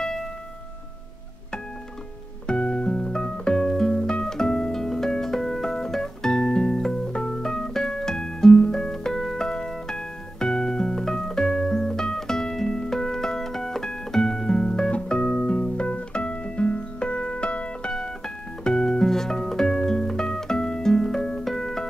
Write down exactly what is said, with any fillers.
(no speech)